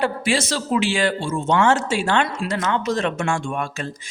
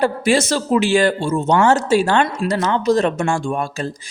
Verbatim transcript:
பேசக்கூடிய ஒரு வார்த்தை தான் இந்த நாற்பது ரப்பனா துவாக்கள்.